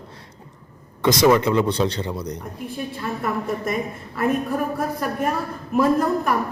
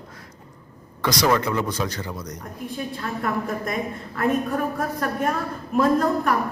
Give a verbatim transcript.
कसं वाटलं आपल्या भुसावळ शहरामध्ये? अतिशय छान काम करतायत आणि खरोखर सगळ्या मन लावून काम